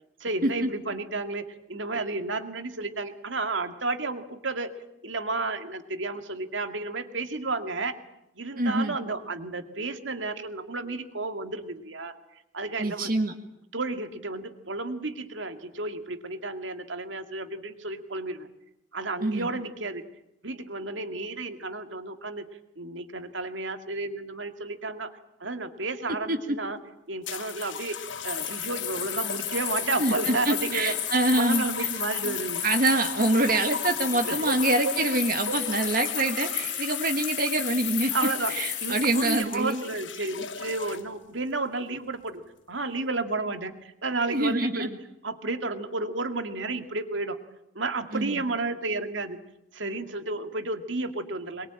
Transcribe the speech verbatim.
ச்சே என்ன இப்படி பண்ணிட்டாங்களே! இந்த மாரி அது எல்லார் முன்னாடியும் சொல்லிட்டாங்களே! ஆனா அடுத்த வாட்டி அவங்க கூப்பிட்டது, "இல்லம்மா நான் தெரியாம சொல்லிட்டேன்." அப்படிங்கிற மாரி பேசிடுவாங்க. ம்ஹ்ம். இருந்தாலும் அந்த அந்த பேசின நேரத்துல நம்மள மீறி கோவம் வந்துருது இல்லையா? அதுக்காக என்ன பண் நிச்சயமா. தோழிகள் கிட்ட வந்து புலம்பி தீர்த்துருவேன். "அச்சச்சோ! இப்படி பண்ணிட்டாங்களே அந்த தலைமை ஆசிரியர்." அப்படி இப்படின்னு சொல்லிட்டு புலம்பிருவேன். அது ம்ஹ்ம். அங்கேயோட நிக்காது. வீட்டுக்கு வந்தோனே நேரா என் கணவர்ட்ட வந்து உட்காந்து, "இன்னைக்கு அந்த தலைமை ஆசிரியர் இந்த இந்த மாரி சொல்லிட்டாங்க." அதாவது நான் பேச ஆரம்பிச்சேன்னா, என் கணவர்லாம் அப்படியே அ "ஐயோ! இவ இவ்வளோதான் முடிக்கவே மாட்டா போல" அப்படிங்கிற அ மனநிலைமைக்கு மாறிடுவாரு. அதான் உங்களுடைய அழுத்தத்த மொத்தமா அங்க இறக்கிருவீங்க. அப்பா நான் ரிலாக்ஸ் ஆயிட்டேன். இதுக்கப்புறம் நீங்க டேக் கேர் பண்ணிக்கங்க. அவ்வளோதான். இவரு அப்படின்ற புரிஞ்சு மாதிரி. எவ்வளவோ சொல்லுவாரு. "சரி விட்டுரு ஒண்ணும் வேணுனா ஒரு நாள் லீவ் கூட போட்டுக்கோ." "ஆ லீவ் எல்லாம் போட மாட்டேன். நான் நாளைக்கு வரேன்னு" போயிடும். அப்படியே தொடர்ந்து ஒரு 1 மணி நேரம் இப்படியே போயிடும். ம அப்படியே ம்ஹ்ம். என் மன அழுத்தம் இறங்காது. சரின்னு சொல்லிட்டு போயிட்டு ஒரு டீய போட்டு வந்துரலாம்.